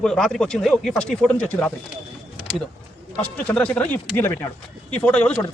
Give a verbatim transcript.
రాత్రికి వచ్చింది ఈ ఫస్ట్ ఈ ఫోటో నుంచి వచ్చింది రాత్రి ఇదో ఫస్ట్ చంద్రశేఖర్ ఈ దీనిలో పెట్టినాడు ఈ ఫోటో ఎవరు చూడండి